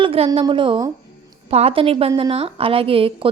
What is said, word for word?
గ్రంథములో పాత నిబంధన అలాగే